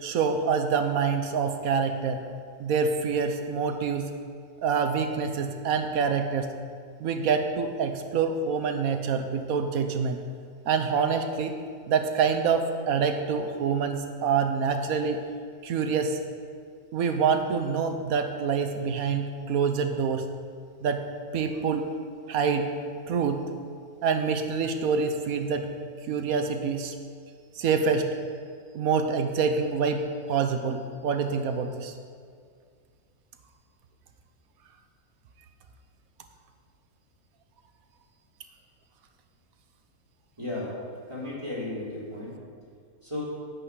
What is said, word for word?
show us the minds of character, their fears, motives, uh, weaknesses, and characters. We get to explore human nature without judgment. And honestly, that's kind of addictive. Humans are naturally curious. We want to know that lies behind closed doors, that people hide truth, and mystery stories feed that curiosity is safest, most exciting way possible. What do you think about this? Yeah, completely agree with your point. So